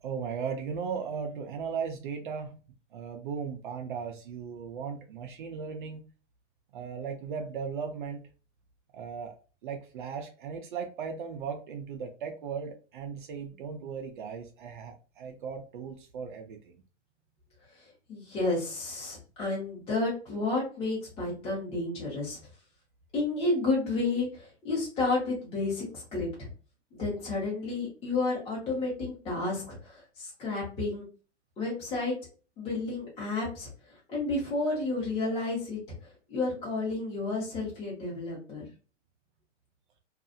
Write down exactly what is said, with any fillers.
Oh my god, you know, uh, to analyze data, uh, boom, pandas, you want machine learning, uh, like web development, uh, like Flash, and it's like Python walked into the tech world and said, "Don't worry, guys, I have I got tools for everything." Yes, and that what makes Python dangerous. In a good way, you start with basic script. Then suddenly you are automating tasks, scrapping websites, building apps, and before you realize it, you are calling yourself a developer.